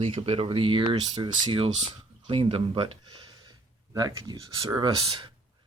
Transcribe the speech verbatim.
leak a bit over the years through the seals. Cleaned them, but that could use a service.